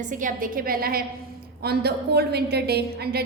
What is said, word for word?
जैसे कि आप देखें, पहला है on the cold winter day under